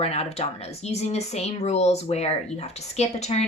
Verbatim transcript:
run out of dominoes, using the same rules where you have to skip a turn